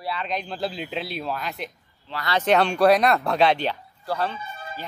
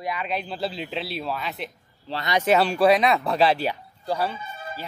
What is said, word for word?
तो यार गाइस मतलब लिटरली वहाँ से वहाँ से हमको है ना भगा दिया, तो हम